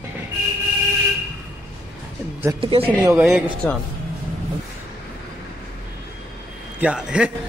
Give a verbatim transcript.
झटके से नहीं होगा एक स्टार क्या है।